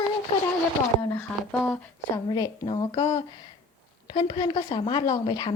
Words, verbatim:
ก็ได้เรียบร้อยแล้วนะคะก็สำเร็จเนาะก็เพื่อนๆก็สามารถลองไปทำ